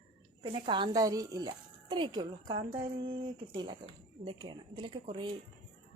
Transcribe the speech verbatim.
പിന്നെ കാന്താരി ഇല്ല, ഇത്രയൊക്കെ ഉള്ളൂ. കാന്താരി കിട്ടിയില്ല. ഇതൊക്കെയാണ്. ഇതിലൊക്കെ കുറേ